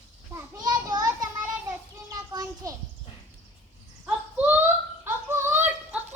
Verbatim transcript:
ભાભી આ જો તમારા ડસ્ટબિનમાં કોણ છે? અપ્પુ, અપ્પુ ઉઠ, અપ્પુ